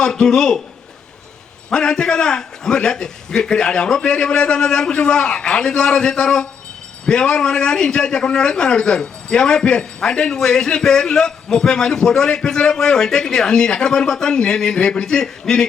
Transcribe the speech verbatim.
అర్థుడు మరి అంతే కదా. మరి లేకపోతే ఇక్కడ ఎవరో పేరు ఇవ్వలేదన్న దాని గురించి వాళ్ళ ద్వారా చేస్తారో భీమవరం అనగానే ఇన్ఛార్జ్ ఎక్కడ ఉన్నాడని మనం అడుగుతారు. ఏమైనా పేరు అంటే నువ్వు వేసిన పేరులో ముప్పై మంది ఫోటోలు ఇప్పించలేకపోయావు అంటే నేను ఎక్కడ పనిపోతాను నేను నేను రేపు నుంచి నేను